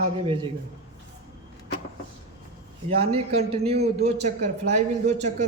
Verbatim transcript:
आगे भेजेगा, यानी कंटिन्यू दो चक्कर, फ्लाई व्हील दो चक्कर